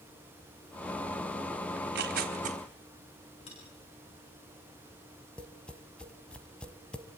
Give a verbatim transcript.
(no speech)